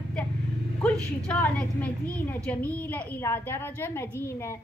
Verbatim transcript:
كل شيء، كانت مدينة جميلة إلى درجة مدينة